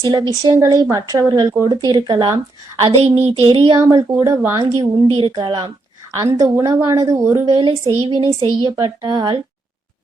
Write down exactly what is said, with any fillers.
சில விஷயங்களை மற்றவர்கள் கொடுத்திருக்கலாம், அதை நீ தெரியாமல் கூட வாங்கி உண்டிருக்கலாம். அந்த உணவானது ஒருவேளை செய்வினை செய்யப்பட்டால்